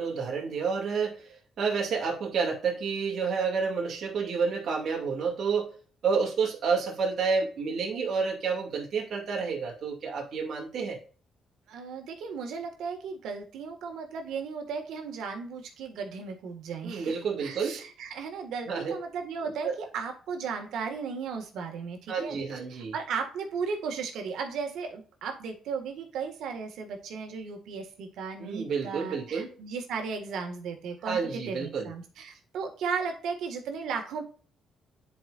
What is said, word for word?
उदाहरण दिया और अ, वैसे आपको क्या लगता है कि जो है अगर मनुष्य को जीवन में कामयाब होना हो तो अ, उसको स असफलताएँ मिलेंगी और क्या वो गलतियाँ करता रहेगा? तो क्या आप ये मानते हैं? अ, देखिए मुझे लगता है कि गलतियों का मतलब ये नहीं होता है कि हम जानबूझ के गड्ढे में कूद जाएँ। हुँ, बिल्कुल, बिल्कुल। है ना? गलती अरे! का मतलब ये होता है कि आपको जानकारी नहीं है उस बारे में, हाँ ठीक है? जी, हाँ जी। और आपने पूरी कोशिश करी। अब जैसे आप देखते होंगे कि कई सारे ऐसे बच्चे हैं जो यूपीएससी का, हुँ, नीट का, बिल्कुल, बिल्कुल। ये सारे एग्ज़ाम्स देते हैं, हाँ जी, कॉम्पिटिटिव बिल्कुल। एग्ज़ाम्स। तो क्या लगता है कि जितने लाखों